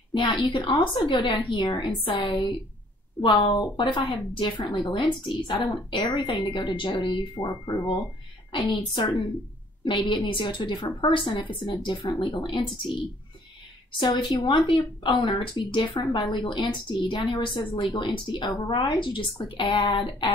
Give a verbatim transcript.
Now, you can also go down here and say, well, what if I have different legal entities? I don't want everything to go to Jody for approval. I need certain, maybe it needs to go to a different person if it's in a different legal entity. So if you want the owner to be different by legal entity, down here where it says legal entity overrides, you just click add, add